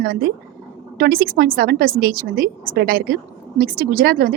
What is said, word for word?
வந்து twenty six point seven percentage வந்து spread ஆயிருக்கு. நெக்ஸ்ட் குஜராத்தில் வந்து